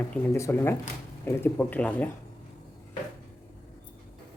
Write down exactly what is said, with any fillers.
அப்படிங்கிறது சொல்லுங்கள். எல்லாத்தையும் போட்டுடலாம். அதில்